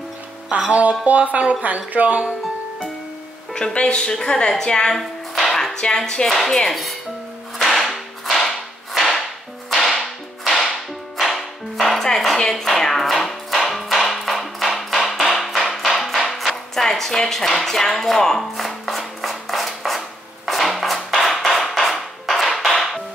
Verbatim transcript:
把红萝卜放入盘中，准备十克的姜，把姜切片，再切条，再切成姜末。